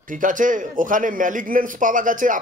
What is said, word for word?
ঠিক আছে, ওখানে ম্যালিগনেন্স পাওয়া গেছে।